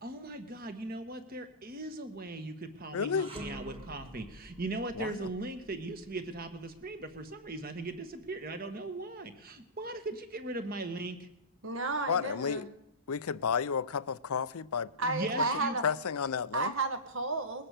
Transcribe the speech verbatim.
Oh my God, you know what? There is a way you could probably really? help me out with coffee. You know what? There's wow. a link that used to be at the top of the screen, but for some reason I think it disappeared, and I don't know why. Monica, did you get rid of my link? No, what, I didn't. And we, we could buy you a cup of coffee by I, yes. I pressing a, on that link? I had a poll.